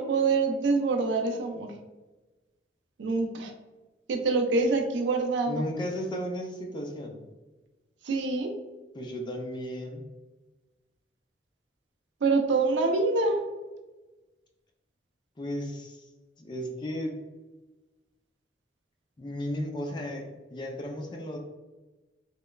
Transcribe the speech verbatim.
poder desbordar ese amor. Nunca. Que te lo quedes aquí guardado. ¿Nunca has estado en esa situación? Sí, Pues yo también. pero toda una vida. Pues es que mínimo, o sea, ya entramos en lo